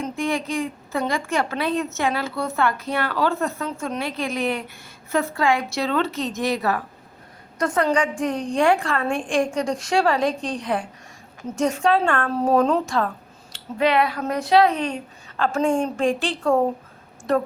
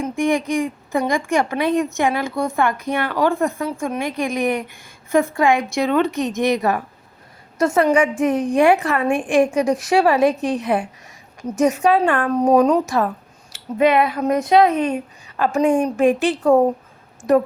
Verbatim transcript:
विनती है कि संगत के अपने ही चैनल को साखियाँ और सत्संग सुनने के लिए सब्सक्राइब जरूर कीजिएगा। तो संगत जी, यह कहानी एक रिक्शे वाले की है जिसका नाम मोनू था। वह हमेशा ही अपनी बेटी को